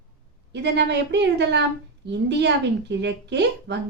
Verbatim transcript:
இதை நம்ம எப்படி எழுதலாம்? இந்தியாவின் கிழக்கே வங்க